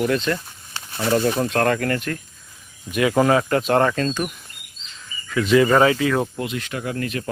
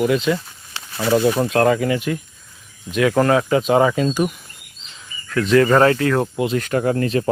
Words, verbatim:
করেছে আমরা যখন চারা কিনেছি। যে কোনো একটা চারা কিন্তু সে যে ভ্যারাইটি হোক পঁচিশ টাকার নিচে